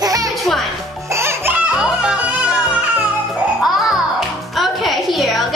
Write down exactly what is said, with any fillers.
Which one?